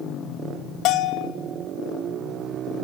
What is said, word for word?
(no speech)